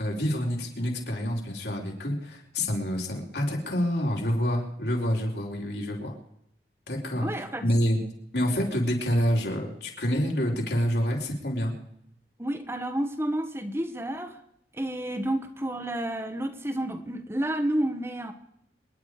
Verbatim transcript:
euh, vivre une, ex- une expérience, bien sûr, avec eux, ça me, ça me... Ah, d'accord, je le vois, je vois, je vois, oui, oui, je vois. D'accord. Ouais, enfin, c- Mais, mais en fait, le décalage, euh, tu connais le décalage horaire, c'est combien? oui, alors en ce moment c'est dix heures et donc pour le- l'autre saison, donc là nous on est à